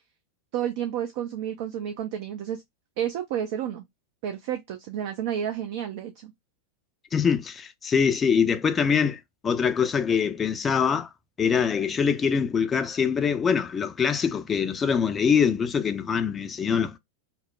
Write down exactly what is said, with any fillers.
Todo el tiempo es consumir, consumir contenido. Entonces, eso puede ser uno. Perfecto, se se me hace una idea genial, de hecho. Sí, sí, y después también otra cosa que pensaba era de que yo le quiero inculcar siempre, bueno, los clásicos que nosotros hemos leído, incluso que nos han enseñado los